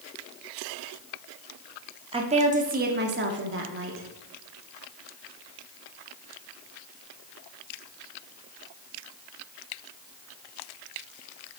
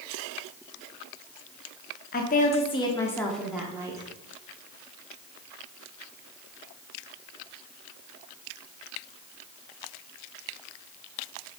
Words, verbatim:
I failed to see it myself in that light.